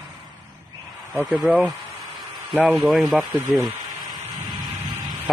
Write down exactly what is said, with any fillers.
Okay bro, now I'm going back to gym.